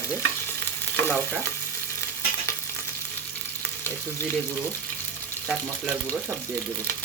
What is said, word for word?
হবে পোলাওটা। একটু জিরে গুঁড়ো, চাট মশলার গুঁড়ো সব দিয়ে দেবো।